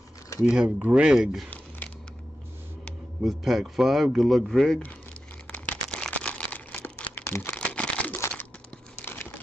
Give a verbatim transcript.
We have Greg with pack five. Good luck, Greg.